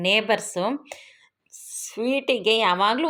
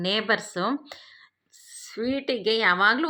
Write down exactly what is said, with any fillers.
neighbours ಸ್ವೀಟಿಗೆ ಯಾವಾಗಲೂ